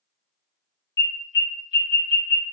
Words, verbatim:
(no speech)